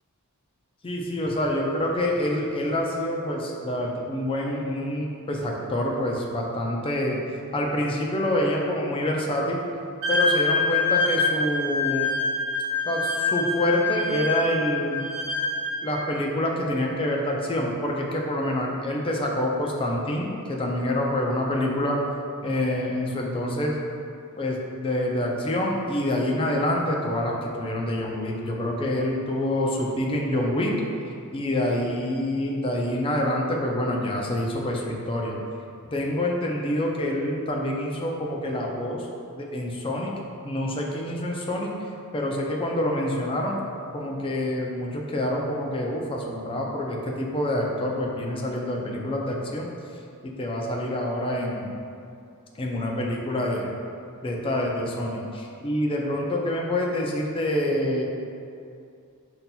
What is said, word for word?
Sí, sí, o sea, yo creo que él, él ha sido, pues, la verdad, un buen, un, pues, actor, pues, bastante, al principio lo veían como muy versátil, pero se dieron cuenta que su, o sea, su fuerte era el, las películas que tenían que ver de acción, porque es que por lo menos él te sacó Constantine, que también era, pues, una película eh, en su entonces, pues, de, de acción, y de ahí en adelante todas las que tuvieron de John Wick. Yo creo que él tuvo su pick en John Wick, y de ahí, de ahí en adelante, pues bueno, ya se hizo pues su historia. Tengo entendido que él también hizo como que la voz de- en Sonic, no sé quién hizo en Sonic, pero sé que cuando lo mencionaron, como que muchos quedaron como que, uff, asombrados porque este tipo de actor pues viene saliendo de películas de acción y te va a salir ahora en en una película de, de esta de, de Sony. Y de pronto, ¿qué me puedes decir de,